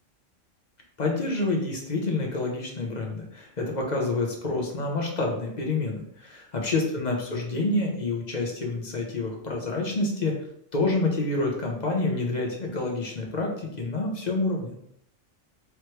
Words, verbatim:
Поддерживай действительно экологичные бренды. Это показывает спрос на масштабные перемены. Общественное обсуждение и участие в инициативах прозрачности тоже мотивирует компании внедрять экологичные практики на всем уровне.